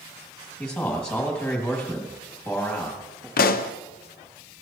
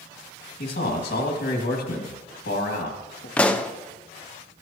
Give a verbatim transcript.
He saw a solitary horseman far out.